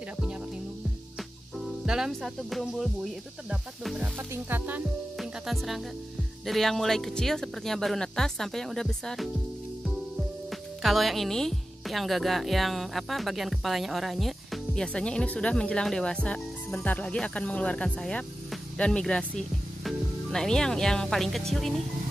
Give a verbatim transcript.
tidak punya perlindungan. Dalam satu gerumbul buih itu terdapat beberapa tingkatan tingkatan serangga, dari yang mulai kecil sepertinya baru netas sampai yang udah besar. Kalau yang ini yang gaga yang apa bagian kepalanya oranye, biasanya ini sudah menjelang dewasa, sebentar lagi akan mengeluarkan sayap dan migrasi. Nah ini yang yang paling kecil ini